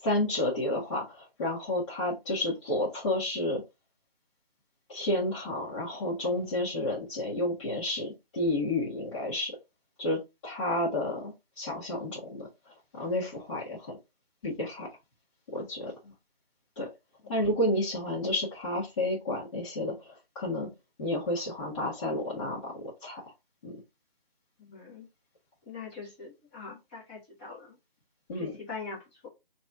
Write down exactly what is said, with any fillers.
三折叠的话，然后它就是左侧是天堂，然后中间是人间，右边是地狱，应该是，就是他的想象中的。然后那幅画也很厉害，我觉得。对，但如果你喜欢就是咖啡馆那些的，可能你也会喜欢巴塞罗那吧，我猜。嗯，嗯，那就是啊，大概知道了。嗯，西班牙不错。